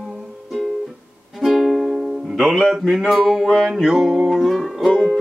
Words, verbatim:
Don't let me know when you're open.